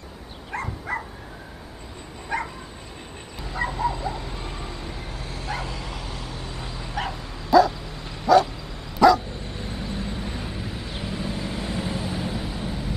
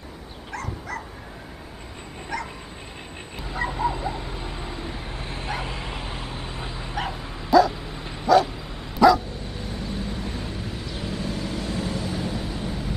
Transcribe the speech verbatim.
(no speech)